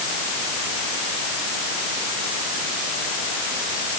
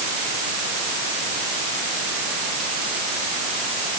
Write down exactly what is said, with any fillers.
(no speech)